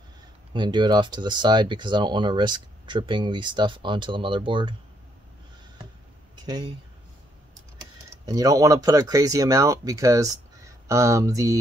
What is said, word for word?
I'm going to do it off to the side because I don't want to risk dripping the stuff onto the motherboard. Okay. And you don't want to put a crazy amount because um, the